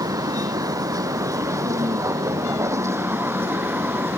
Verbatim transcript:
(no speech)